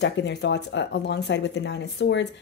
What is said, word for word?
stuck in their thoughts uh, alongside with the Nine of Swords.